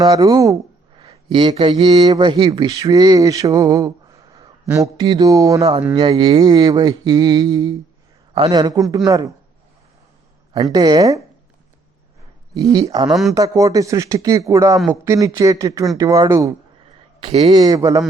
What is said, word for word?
ఏక ఏవ హి విశ్వేశో ముక్తిదో నాన్య ఏవ హి అని అనుకుంటున్నారు. అంటే ఈ అనంతకోటి సృష్టికి కూడా ముక్తినిచ్చేటటువంటి వాడు కేవలం